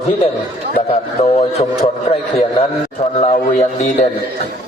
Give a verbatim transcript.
ที่หนึ่งนะครับโดยชุมชนใกล้เคียงนั้นชนเรายังดีเด่น